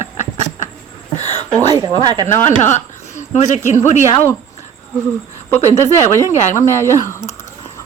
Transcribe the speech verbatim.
โอ้ยแต่ว่าพากันนอนเนาะหนูจะกินผู้เดียวพอเป็นตาแซ่บก็ยังอยากน้ำแม่อยู่